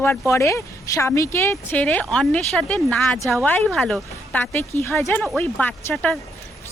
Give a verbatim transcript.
হওয়ার পরে স্বামীকে ছেড়ে অন্যের সাথে না যাওয়াই ভালো। তাতে কি হয় জানো, ওই বাচ্চাটা